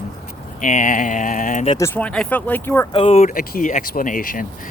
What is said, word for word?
And at this point, I felt like you were owed a key explanation.